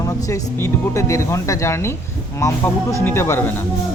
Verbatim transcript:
হচ্ছে স্পিড বোটে দেড় ঘন্টা জার্নি মাম্পা বুটুস নিতে পারবে না।